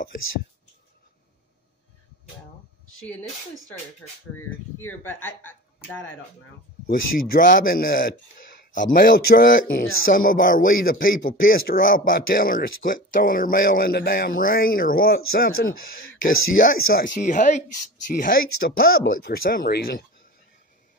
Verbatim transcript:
office? Well, she initially started her career here, but I, I that I don't know. Was she driving a, a mail truck, and no. some of our We the People pissed her off by telling her to quit throwing her mail in the damn rain or what, something? Because no. she acts like she hates, she hates the public for some reason.